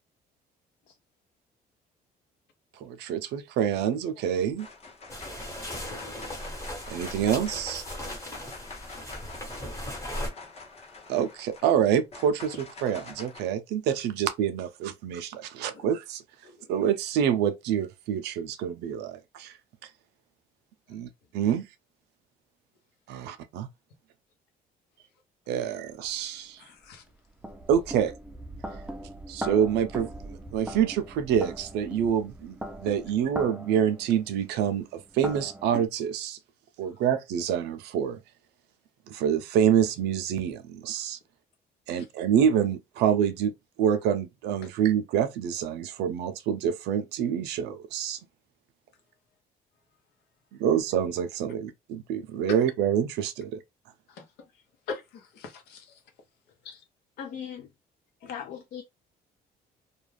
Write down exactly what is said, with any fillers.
Portraits with crayons, okay. Anything else? Okay, alright. Portraits with crayons, okay. I think that should just be enough information I can work with. So let's see what your future is going to be like. Mm-hmm. Uh-huh. Yes. Okay. So my my future predicts that you will that you are guaranteed to become a famous artist or graphic designer for for the famous museums, and and even probably do work on um, three D graphic designs for multiple different T V shows. Those sounds like something you'd be very very interested in. I mean, that will be